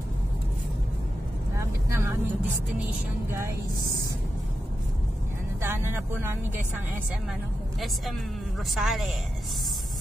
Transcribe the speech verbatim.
Lapit na ang aming destination, guys. Nadaanan na po namin, guys, ang S M ano, S M Rosales.